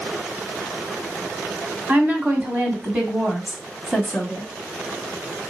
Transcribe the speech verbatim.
I'm not going to land at the big wharves, said Sylvia.